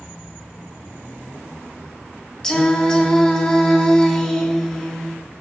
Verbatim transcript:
Time